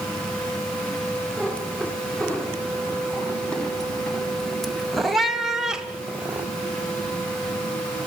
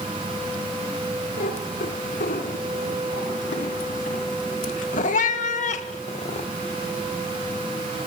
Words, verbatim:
(no speech)